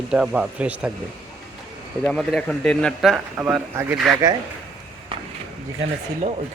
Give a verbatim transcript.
এটা ফ্রেশ থাকবে। এই যে আমাদের এখন ড্রেনারটা আবার আগের জায়গায় যেখানে ছিল